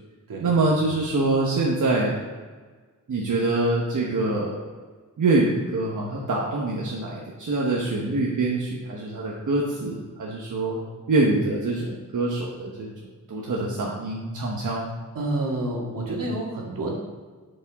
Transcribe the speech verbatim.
那么就是说现在，你觉得这个粤语歌哈，它打动你的是哪一点？是它的旋律编曲，还是它的歌词，还是说粤语的这种歌手的这种独特的嗓音唱腔？呃，我觉得有很多